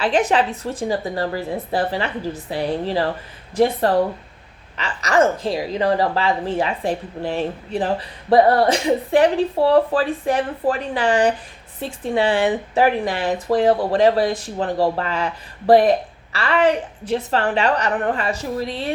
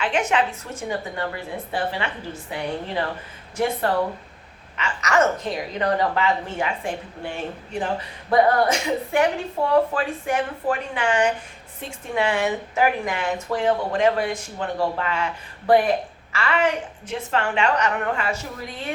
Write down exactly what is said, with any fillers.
I guess y'all be switching up the numbers and stuff, and I could do the same, you know, just so I, I don't care, you know, it don't bother me. I say people name, you know, but uh, seventy-four, forty-seven, forty-nine, sixty-nine, thirty-nine, twelve, or whatever she want to go by. But I just found out, I don't know how true it is.